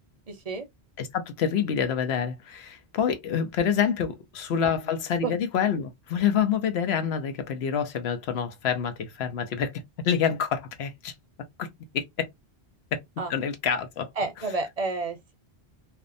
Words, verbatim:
Sì, sì. È stato terribile da vedere. Poi, uhm, per esempio, sulla falsariga di quello, volevamo vedere Anna dai capelli rossi, abbiamo detto: "No, fermati, fermati perché lì è ancora peggio." Quindi Ah. non è il caso. Eh, vabbè, ehm, s